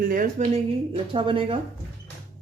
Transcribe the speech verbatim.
Layers बनेगी, लच्छा बनेगा।